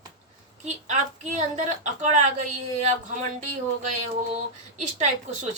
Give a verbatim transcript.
कि आपके अंदर अकड़ आ गई है, आप घमंडी हो गए हो, इस टाइप को सोच